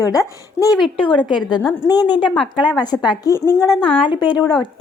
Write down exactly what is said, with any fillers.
നീ വിട്ടുകൊടുക്കരുതെന്നും നീ നിൻ്റെ മക്കളെ വശത്താക്കി നിങ്ങൾ നാല് പേരൂടെ